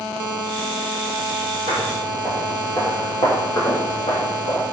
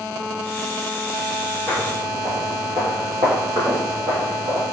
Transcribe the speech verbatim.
(no speech)